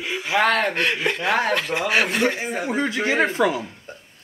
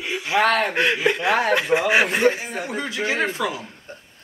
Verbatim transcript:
Hi, hi, bro. Where'd you get it from?